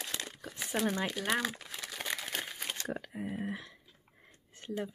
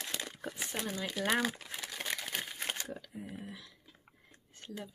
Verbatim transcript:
Got a selenite lamp. Got uh, this lovely